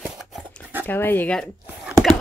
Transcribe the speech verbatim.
Acaba de llegar.